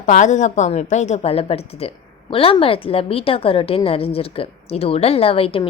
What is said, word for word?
பாதுகாப்பு அமைப்பை இது பலப்படுத்துது. முலாம்பழத்தில் பீட்டா கரோட்டின் நிறைஞ்சிருக்கு. இது உடலில் வைட்டமின்